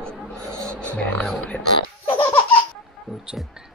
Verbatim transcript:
Mana ulit. Go check.